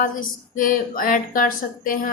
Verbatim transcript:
इससे ऐड कर सकते हैं।